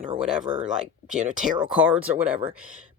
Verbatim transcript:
or whatever, like, you know, tarot cards or whatever.